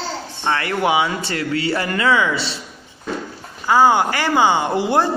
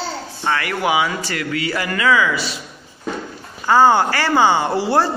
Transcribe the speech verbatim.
I want to be a nurse. À, em à, what